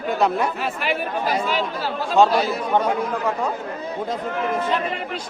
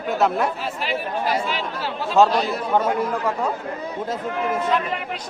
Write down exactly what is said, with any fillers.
দাম না সর্বনিম্ন সর্বনিম্ন কত ওটা